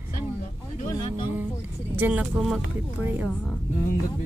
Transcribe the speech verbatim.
Saan ba? Doon na to? Diyan ako mag-pray, oh.